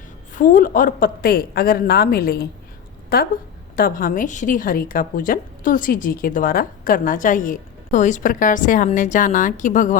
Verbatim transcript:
फूल और पत्ते अगर ना मिलें तब तब हमें श्री हरि का पूजन तुलसी जी के द्वारा करना चाहिए। तो इस प्रकार से हमने जाना कि भगवान